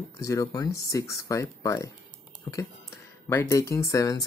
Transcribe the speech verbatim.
zero point six five pi. Okay, by taking seven